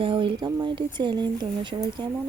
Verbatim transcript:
Welcome my channel. তোমরা সবাই কেমন